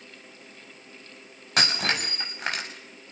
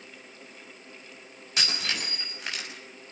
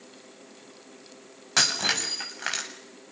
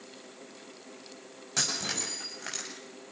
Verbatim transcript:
(no speech)